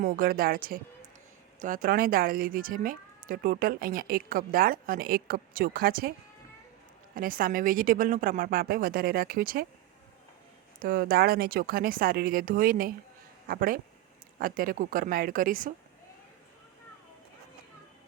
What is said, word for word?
મોગર દાળ છે. તો આ ત્રણેય દાળ લીધી છે મેં. તો ટોટલ અહીંયા એક કપ દાળ અને એક કપ ચોખા છે. અને સામે વેજીટેબલનું પ્રમાણ પણ આપણે વધારે રાખ્યું છે. તો દાળ અને ચોખાને સારી રીતે ધોઈને આપણે અત્યારે કુકરમાં એડ કરીશું.